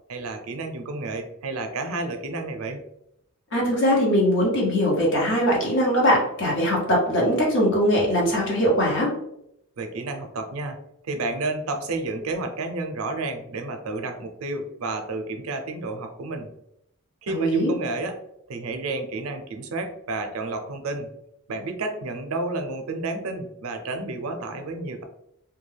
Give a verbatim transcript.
hay là kỹ năng dùng công nghệ, hay là cả hai loại kỹ năng này vậy? À, thực ra thì mình muốn tìm hiểu về cả hai loại kỹ năng đó bạn, cả về học tập lẫn cách dùng công nghệ làm sao cho hiệu quả á. Về kỹ năng học tập nha, thì bạn nên tập xây dựng kế hoạch cá nhân rõ ràng để mà tự đặt mục tiêu và tự kiểm tra tiến độ học của mình. Khi Đồng mà dùng ý. công nghệ á, thì hãy rèn kỹ năng kiểm soát và chọn lọc thông tin. Bạn biết cách nhận đâu là nguồn tin đáng tin và tránh bị quá tải với nhiều